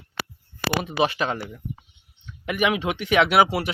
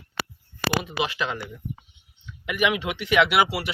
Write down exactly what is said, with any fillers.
তখন তো দশ টাকা নেবে। তাহলে যে আমি ধরতেছি একজনের পঞ্চাশ